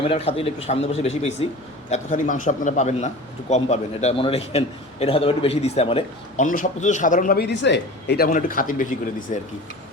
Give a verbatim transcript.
ক্যামেরার খাতিরে একটু সামনে বসে বেশি পেয়েছি, এতখানি মাংস আপনারা পাবেন না, একটু কম পাবেন, এটা মনে রাখেন। এটা হয়তো একটু বেশি দিচ্ছে আমারে, অন্য সব কিছু সাধারণভাবেই দিছে, এটা মনে একটু খাতির বেশি করে দিছে আর কি।